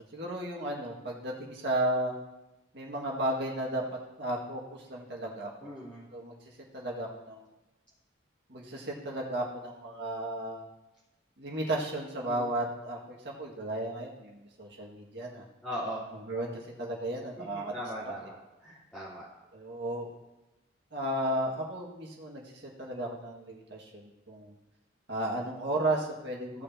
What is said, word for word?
Siguro yung ano, pagdating sa may mga bagay na dapat, ah, focus lang talaga ako. Mm. So, magse-set talaga ako ng magse-set talaga ako ng mga limitasyon sa bawat, ah, for example, kagaya ngayon yung social media na. Oo. Number one kasi talaga yan na nakaka-distract, Tama, eh. tama. So, ah, ako mismo nagse-set talaga ako ng limitasyon kung, ah, anong oras puwedeng